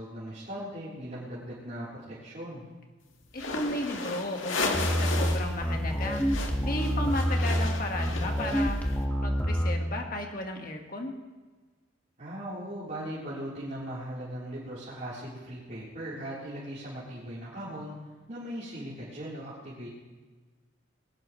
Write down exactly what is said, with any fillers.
ng estante bilang dagdag na proteksyon. Itong may libro o gamit na sobrang mahalaga, may pangmatagalang paraan ba para magpreserba kahit walang aircon? Ah, oo. Bali, balutin ng mahalagang libro sa acid-free paper at ilagay sa matibay na kahon na may silica gel o activate